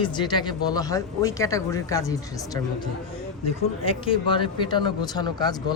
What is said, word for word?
যেটাকে বলা হয় ওই ক্যাটাগরির কাজ এই ড্রেসটার মধ্যে। দেখুন একেবারে পেটানো গোছানো কাজ।